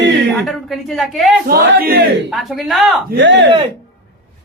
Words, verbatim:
आटा रूट के नीचे जाके पाँच सौ गिनना।